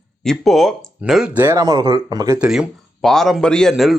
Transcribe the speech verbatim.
இப்போது நெல் ஜெயராம் அவர்கள் நமக்கே தெரியும் பாரம்பரிய நெல்